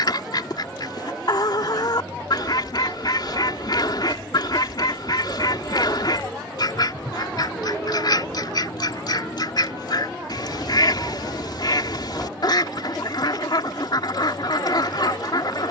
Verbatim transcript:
(no speech)